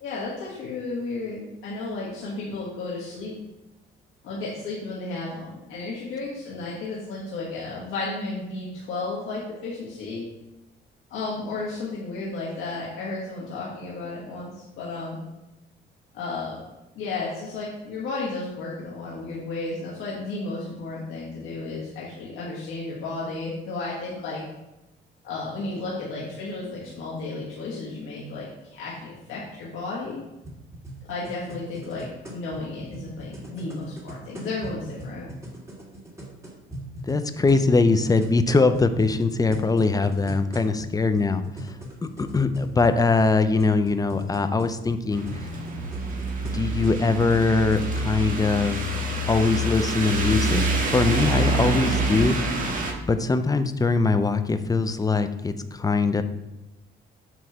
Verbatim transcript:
Yeah, that's actually really weird. I know like some people go to sleep or get sleepy when they have um, energy drinks, and I think that's linked to like a vitamin B twelve like deficiency, um, or something weird like that. I heard someone talking about it once, but um, uh, yeah, it's just like your body does work in a lot of weird ways. And that's why the most important thing to do is actually understand your body. So I think like uh, when you look at like especially with like small daily choices you make, like actually affect your body. I definitely think like knowing it is like the most important thing because everyone's different. That's crazy that you said B twelve deficiency. I probably have that. I'm kind of scared now. But uh, you know, you know, uh, I was thinking, do you ever kind of always listen to music? For me, I always do. But sometimes during my walk, it feels like it's kind of